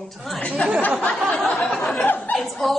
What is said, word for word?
time. It's all